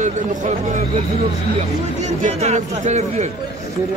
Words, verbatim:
ب ألفين وأربعمية ودير ثلاثة آلاف ريال.